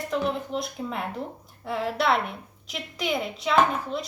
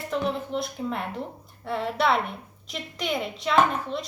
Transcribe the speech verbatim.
столових ложки меду. Далі чотири чайних ложки